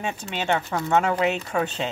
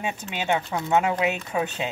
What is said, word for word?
Tomato from Runaway Crochet.